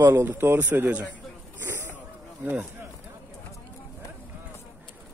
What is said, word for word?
olduk, doğru söyleyeceğim. Evet.